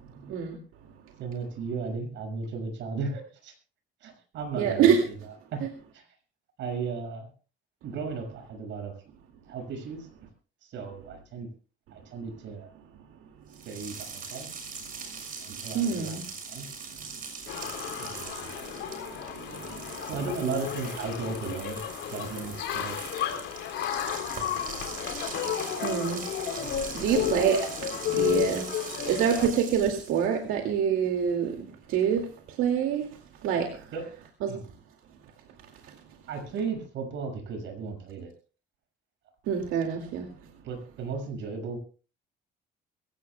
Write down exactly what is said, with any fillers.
Mm. Similar to you, I think I'm much of a child. I'm not Yeah. gonna say that. I uh, growing up, I had a lot of health issues, so I tend I tended to stay by myself until I was around Mm. ten. So I think a lot of things I grew up alone, government, so Mm. Do you play? Yeah. Is there a particular sport that you do play? Like, yep. I was, I played football because everyone played it, mm, fair enough, yeah. but the most enjoyable